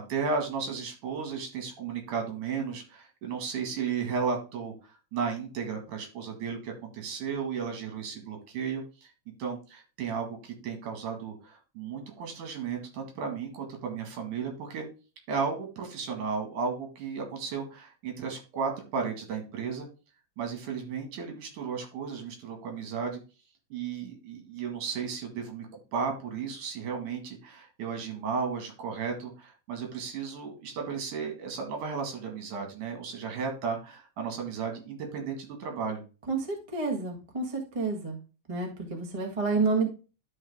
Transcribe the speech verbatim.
Até as nossas esposas têm se comunicado menos. Eu não sei se ele relatou na íntegra para a esposa dele o que aconteceu e ela gerou esse bloqueio. Então, tem algo que tem causado muito constrangimento, tanto para mim quanto para minha família, porque é algo profissional, algo que aconteceu entre as quatro paredes da empresa, mas infelizmente ele misturou as coisas, misturou com a amizade, e e e eu não sei se eu devo me culpar por isso, se realmente eu agi mal, agi correto, mas eu preciso estabelecer essa nova relação de amizade, né, ou seja, reatar a nossa amizade independente do trabalho. Com certeza, com certeza, né, porque você vai falar em nome